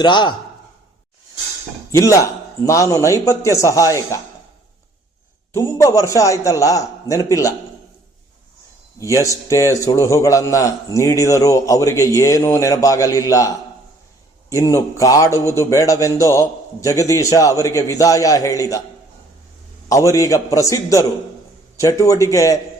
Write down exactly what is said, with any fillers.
ಇಲ್ಲ, ನಾನು ನೈಪಥ್ಯ ಸಹಾಯಕ. ತುಂಬ ವರ್ಷ ಆಯ್ತಲ್ಲ, ನೆನಪಿಲ್ಲ. ಎಷ್ಟೇ ಸುಳುಹುಗಳನ್ನು ನೀಡಿದರೂ ಅವರಿಗೆ ಏನೂ ನೆನಪಾಗಲಿಲ್ಲ. ಇನ್ನು ಕಾಡುವುದು ಬೇಡವೆಂದು ಜಗದೀಶ ಅವರಿಗೆ ವಿದಾಯ ಹೇಳಿದ. ಅವರೀಗ ಪ್ರಸಿದ್ಧರು. ಚಟುವಟಿಕೆ